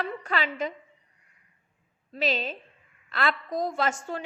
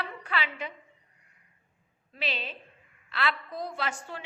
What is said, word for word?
खंड में आपको वस्तु